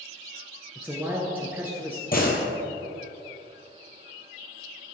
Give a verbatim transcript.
It's a wild, tempestuous evening.